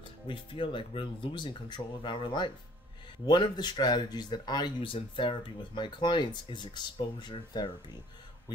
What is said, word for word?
we feel like we're losing control of our life. One of the strategies that I use in therapy with my clients is exposure therapy.